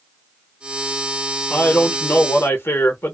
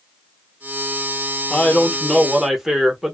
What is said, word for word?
I don't know what I fear, but